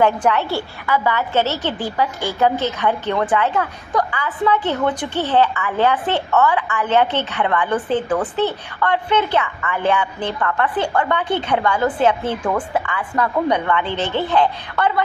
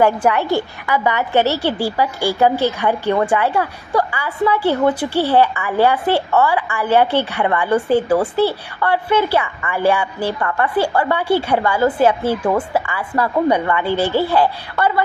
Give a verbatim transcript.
लग जाएगी। अब बात करें कि दीपक एकम के घर क्यों जाएगा, तो आसमा की हो चुकी है आलिया से और आलिया के घर वालों से दोस्ती, और फिर क्या आलिया अपने पापा से और बाकी घर वालों से अपनी दोस्त आसमा को मिलवाने ले गई है। और